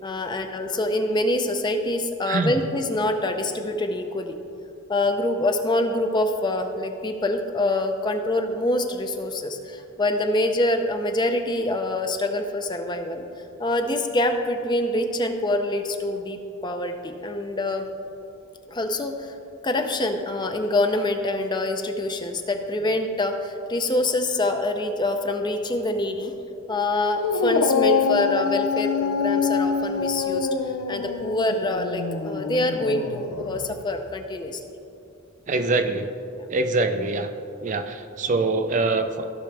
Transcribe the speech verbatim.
Uh, and also in many societies, uh, wealth is not uh, distributed equally. A group, a small group of uh, like people uh, control most resources, while the major uh, majority uh, struggle for survival. Uh, this gap between rich and poor leads to deep poverty, and uh, also corruption uh, in government and uh, institutions that prevent uh, resources uh, reach, uh, from reaching the needy. Uh, funds meant for uh, welfare programs are often misused, and the poor, uh, like uh, they are going to uh, suffer continuously. Exactly, exactly. Yeah, yeah. So, uh,